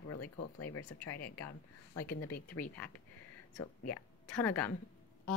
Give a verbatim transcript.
really cool flavors of Trident gum, like in the big three pack. So yeah, ton of gum.